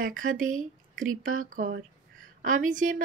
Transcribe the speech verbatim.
দেখা দে কৃপা কর। আমি যে